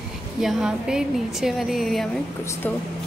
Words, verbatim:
यहाँ पे नीचे वाले एरिया में कुछ तो